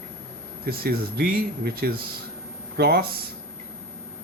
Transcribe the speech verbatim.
This is D, which is cross